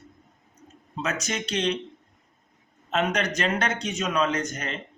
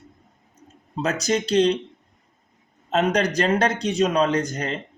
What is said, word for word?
बच्चे के अंदर जेंडर की जो नॉलेज है